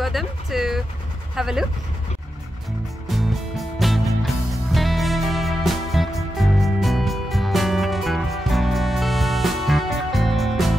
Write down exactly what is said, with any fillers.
for them to have a look.